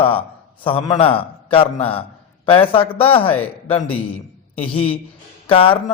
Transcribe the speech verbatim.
ਸਾਹਮਣਾ ਕਰਨਾ ਪੈ ਸਕਦਾ ਹੈ ਡੰਡੀ। ਇਹੀ ਕਾਰਨ